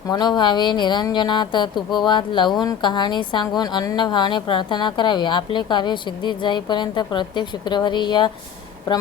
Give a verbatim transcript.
मनोभावे निरंजनात तुपवात लावून कहाणी सांगून अन्न भावाने प्रार्थना करावी. आपले कार्य सिद्धीत जाईपर्यंत प्रत्येक शुक्रवारी या